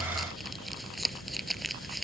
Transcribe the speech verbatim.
(no speech)